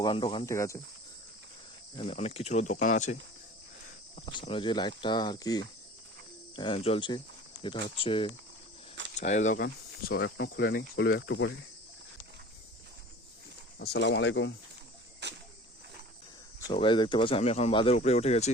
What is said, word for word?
দোকান দোকান ঠিক আছে, এখানে অনেক কিছুর দোকান আছে। আর সামনে যে লাইটটা আর কি জ্বলছে এটা হচ্ছে চায়ের দোকান। সো এখনো খুলেনি, খুলবে একটু পরে। আসসালামু আলাইকুম। সো গাইস দেখতে পাচ্ছেন আমি এখন বাঁধের উপরে উঠে গেছি।